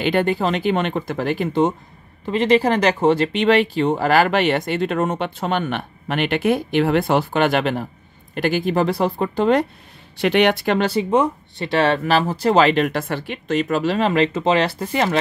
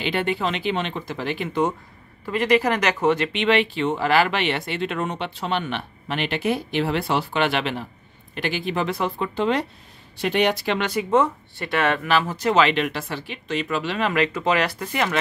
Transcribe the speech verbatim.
এটা দেখে অনেকেই মনে করতে পারে, কিন্তু তুমি যদি এখানে দেখো যে P by Q R R by S এই দুইটার অনুপাত সমান না, মানে এটাকে এভাবে সলভ করা যাবে না। এটাকে কিভাবে সলভ করতে হবে সেটাই আজকে আমরা শিখবো, সেটার নাম হচ্ছে ওয়াই ডেল্টা সার্কিট। তো এই প্রবলেমে আমরা একটু পরে আসতেছি। আমরা